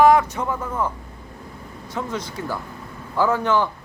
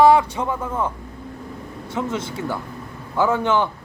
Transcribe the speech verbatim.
딱 쳐바다가 청소시킨다. 알았냐?